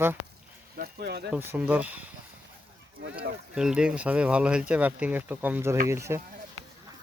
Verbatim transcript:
খুব সুন্দর ফিল্ডিং, সবই ভালো হয়েছে, ব্যাটিং একটু কমজোর হয়ে গেছে।